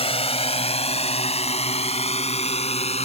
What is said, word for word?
(no speech)